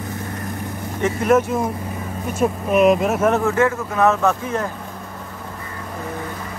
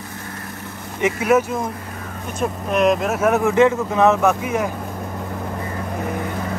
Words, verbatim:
एक किले चो पिछे मेरा ख्याल है कोई डेढ़ को कनाल बाकी है।